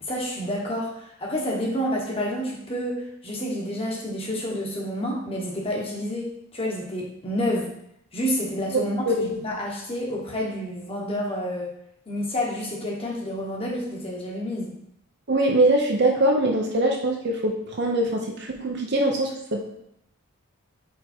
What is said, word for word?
Ça, je suis d'accord. Après, ça dépend parce que par exemple, tu peux. Je sais que j'ai déjà acheté des chaussures de seconde main, mais elles n'étaient pas utilisées. Tu vois, elles étaient neuves. Juste, c'était de la seconde main parce que je n'ai pas acheté auprès du vendeur euh, initial. Juste, c'est quelqu'un qui les revendait mais qui les avait jamais mises. Oui, mais là, je suis d'accord, mais dans ce cas-là, je pense qu'il faut prendre. Enfin, c'est plus compliqué dans le sens où il faut